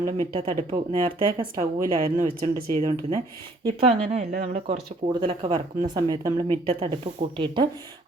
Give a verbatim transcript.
നമ്മൾ മുറ്റത്തടുപ്പ് നേരത്തെയൊക്കെ സ്റ്റൗവിലായിരുന്നു വെച്ചുകൊണ്ട് ചെയ്തുകൊണ്ടിരുന്നത്. ഇപ്പോൾ അങ്ങനെയല്ല, നമ്മൾ കുറച്ച് കൂടുതലൊക്കെ വറുക്കുന്ന സമയത്ത് നമ്മൾ മുറ്റത്തടുപ്പ് കൂട്ടിയിട്ട്